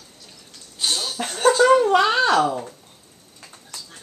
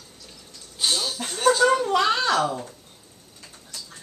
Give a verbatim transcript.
Wow.